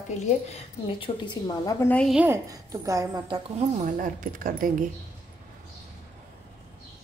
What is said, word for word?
के लिए हमने छोटी सी माला बनाई है, तो गाय माता को हम माला अर्पित कर देंगे।